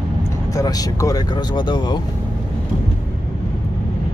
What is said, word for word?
Teraz się korek rozładował.